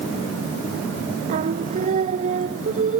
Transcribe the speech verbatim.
I'm good.